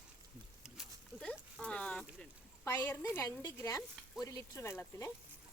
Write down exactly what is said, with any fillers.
ഇത് പയറിന് രണ്ട് ഗ്രാം ഒരു ലിറ്റർ വെള്ളത്തിൽ